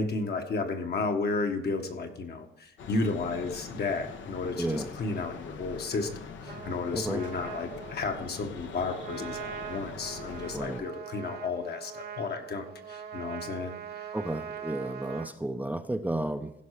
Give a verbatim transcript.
thinking like you have any malware, you'll be able to like, you know, utilize that in order to Yeah. just clean out your whole system in order so Okay. you're not like having so many viruses at once and just like Right. be able to clean out all that stuff, all that gunk. You know what I'm saying? Okay. Yeah, no, that's cool, man. I think um